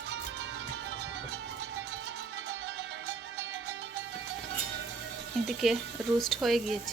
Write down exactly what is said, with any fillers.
এদিকে রোস্ট হয়ে গিয়েছে।